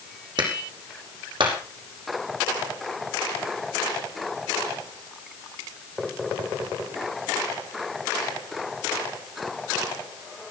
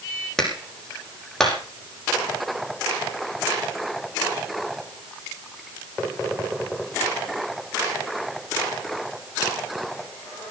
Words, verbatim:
(no speech)